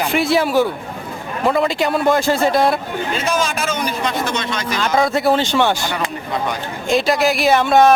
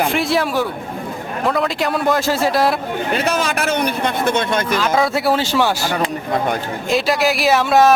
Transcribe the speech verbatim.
ফ্রিজিয়াম গরু মোটামুটি কেমন বয়স হয়েছে এটার? আঠারো উনিশ মাস বয়স হয়েছে। আঠারো থেকে উনিশ মাস। এটাকে গিয়ে আমরা